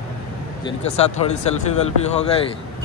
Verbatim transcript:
जिनके साथ थोड़ी सेल्फी वेल्फी हो गई।